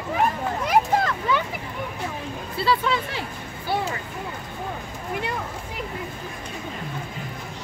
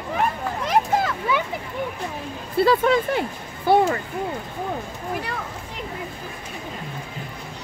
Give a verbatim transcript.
Where's the, where's the kid going? See, that's what I'm saying. Forward, forward, forward, forward. You know,